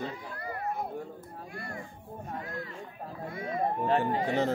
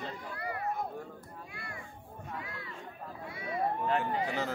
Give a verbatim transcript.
Kena